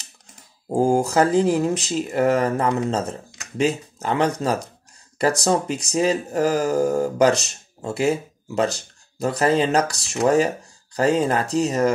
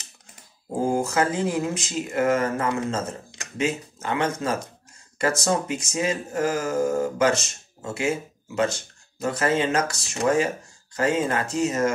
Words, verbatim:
وخليني نمشي آه نعمل نظرة. به عملت نظرة أربعمية بيكسل آه برشا. اوكي برشا. دونك خلينا ننقص شوية، خلينا نعطيه